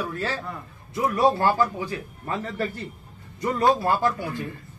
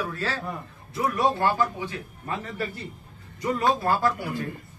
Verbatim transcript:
जरूरी है। हाँ। जो लोग वहाँ पर पहुँचे, माननीय अध्यक्ष जी, जो लोग वहाँ पर पहुँचे